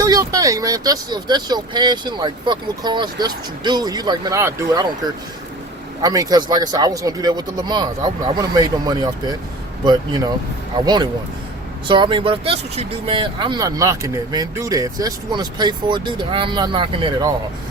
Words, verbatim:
do your thing, man. If that's if that's your passion, like fucking with cars, if that's what you do, and you like, man, I'll do it. I don't care. I mean, because like I said, I was gonna do that with the Le Mans. I, I wouldn't have made no money off that, but you know, I wanted one. So I mean, but if that's what you do, man, I'm not knocking that, man. Do that. If that's what you want to pay for it, do that. I'm not knocking that at all.